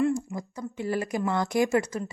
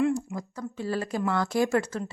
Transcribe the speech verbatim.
మొత్తం పిల్లలకి మాకే పెడుతుంటాం.